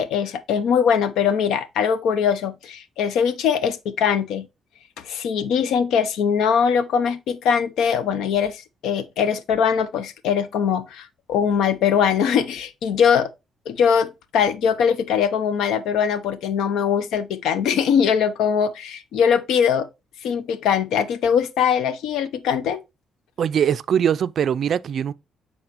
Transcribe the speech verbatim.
Es, es muy bueno, pero mira, algo curioso, el ceviche es picante. Si dicen que si no lo comes picante, bueno, y eres, eh, eres peruano, pues eres como un mal peruano. Y yo, yo, cal- yo calificaría como un mala peruana porque no me gusta el picante. Yo lo como, yo lo pido sin picante. ¿A ti te gusta el ají, el picante? Oye, es curioso, pero mira que yo no.